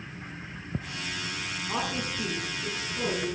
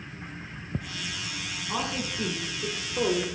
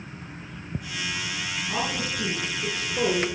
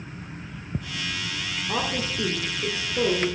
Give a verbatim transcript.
How tasty, it's told.